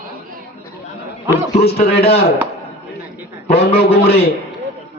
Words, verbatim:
उत्कृष्ट रेडर पांडव गुमरे